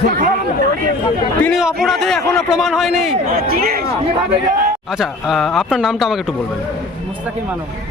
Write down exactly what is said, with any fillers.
তিনি অপরাধী এখনো প্রমাণ হয়নি। আচ্ছা, আপনার নামটা আমাকে একটু বলবেন। মুস্তাকিম মানব।